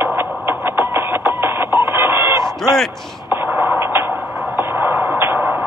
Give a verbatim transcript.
Stretch!